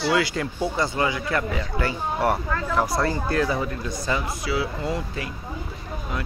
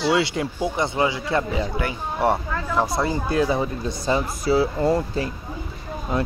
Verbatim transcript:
Hoje tem poucas lojas aqui abertas, hein? Ó, calçada inteira da Rodrigo dos Santos. Ontem,